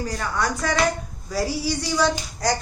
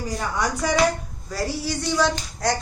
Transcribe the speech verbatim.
मेरा आंसर है very easy one,